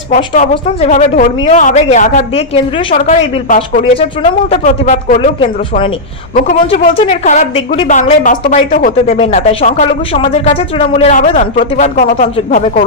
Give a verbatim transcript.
স্পষ্ট অবস্থান, যেভাবে ধর্মীয় আবেগে আঘাত দিয়ে কেন্দ্রীয় সরকার এই বিল পাশ করিয়েছে, তৃণমূল তা প্রতিবাদ করলেও কেন্দ্র শোনেনি। মুখ্যমন্ত্রী বলছেন এর খারাপ দিকগুলি বাংলায় বাস্তবায়িত হতে দেবেন না, তাই সংখ্যালঘু সমাজের কাছে তৃণমূলের আবেদন প্রতিবাদ গণতান্ত্রিকভাবে করুন।